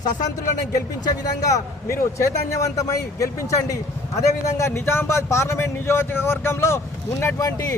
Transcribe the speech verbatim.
సశంతులను గెలిపించే విధంగా మీరు చైతన్యవంతమై గెలిపించండి. అదేవిధంగా నిజామాబాద్ పార్లమెంట్ నియోజకవర్గంలో ఉన్నటువంటి